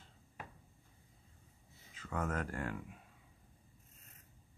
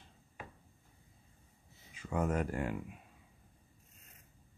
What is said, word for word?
Draw that in.